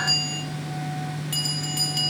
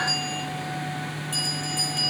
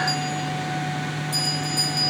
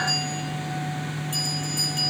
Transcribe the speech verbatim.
(no speech)